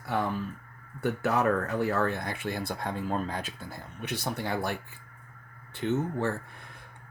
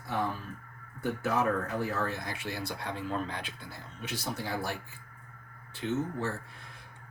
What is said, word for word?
um, the daughter, Eliaria, actually ends up having more magic than him, which is something I like, too, where